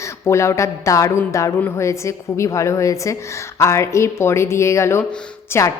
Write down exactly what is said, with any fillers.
পোলাওটা দারুণ দারুণ হয়েছে, খুবই ভালো হয়েছে। আর এর পরে দিয়ে গেল চাটনি।